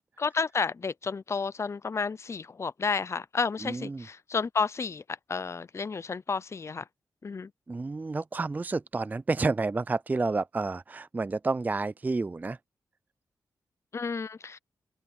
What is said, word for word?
ก็ตั้งแต่เด็กจนโตจนประมาณ สี่ ขวบได้อะค่ะ เออ ไม่อืใช่สิ ม จน ป. สี่ อ เอ่อ เรียนอยู่ชั้น ป. สี่ อะค่ะ อือฮึ อืม แล้วความรู้สึกตอนนั้น เป็นยังไง บ้างครับ? ที่เราแบบ เอ่อ เหมือนจะต้องย้ายที่อยู่นะ อืม